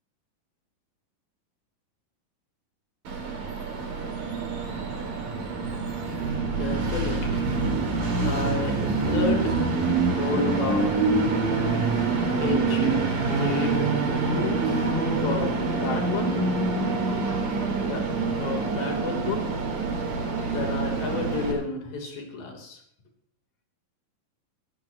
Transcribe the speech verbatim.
Carefully, I entered old town, H three for that one. Yeah, for that one book that I ever did in history class.